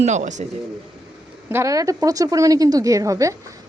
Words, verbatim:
নাও আছে যে গারারাটা প্রচুর পরিমাণে কিন্তু ঘের হবে